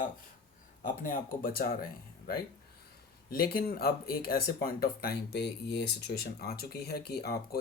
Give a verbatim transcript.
अपने आप को बचा रहे हैं, राइट। लेकिन अब एक ऐसे पॉइंट ऑफ टाइम पे ये सिचुएशन आ चुकी है कि आपको